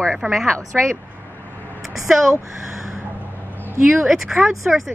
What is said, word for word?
for it for my house, right? So you, it's crowdsourced.